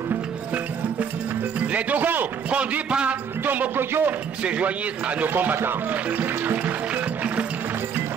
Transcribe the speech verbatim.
Les Dogons, conduits par Tomokoyo, se joignent à nos combattants.